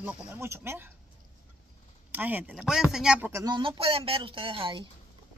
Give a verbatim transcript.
No comer mucho, mira. Ay, gente, les voy a enseñar porque no, no pueden ver ustedes ahí.